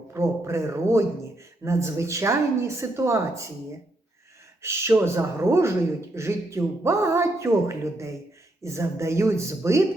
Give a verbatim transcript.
про природні, надзвичайні ситуації, що загрожують життю багатьох людей і завдають збитків